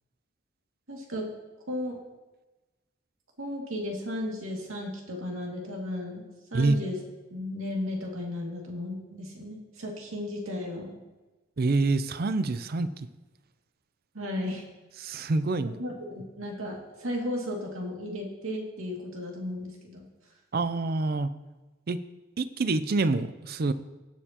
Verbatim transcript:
確か、こ今期でさんじゅうさんきとかなんで、多分え、さんじゅうねんめとかになるんだと思うんですよね。作品自体は。えー、さんじゅうさんき。はい。すごいな。多分なんか再放送とかも入れてっていうことだと思うんですけど。ああ、え、一期でいちねんもす、